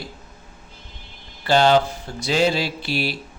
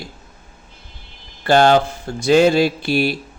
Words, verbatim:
calf জের কি